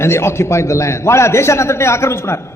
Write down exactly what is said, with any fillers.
And they occupied the land. వాళ్ళ దేశాన్ని అంతటిని ఆక్రమించుకున్నారు.